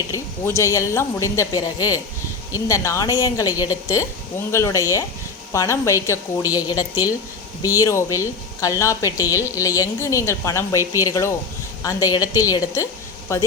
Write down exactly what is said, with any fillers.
பூஜையெல்லாம் முடிந்த பிறகு இந்த நாணயங்களை எடுத்து உங்களுடைய பணம் வைக்கக்கூடிய இடத்தில், பீரோவில், கல்லாப்பெட்டியில் இல்லை எங்கு நீங்கள் பணம் வைப்பீர்களோ அந்த இடத்தில் எடுத்து